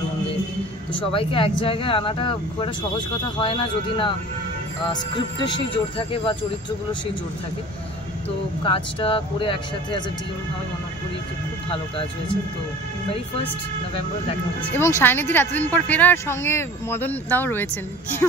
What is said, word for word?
আনন্দে। তো সবাইকে এক জায়গায় আনাটা খুব একটা সহজ কথা হয় না যদি না স্ক্রিপ্টের সেই জোর থাকে বা চরিত্রগুলোর সেই জোর থাকে। তো কাজটা করে একসাথে অ্যাজ এ টিম আমি মনে করি খুব ভালো কাজ হয়েছে। তো ভেরি ফার্স্ট নভেম্বর দেখা হচ্ছে এবং সায়নিধির এতদিন পর ফেরার সঙ্গে মদন দাও রয়েছেন।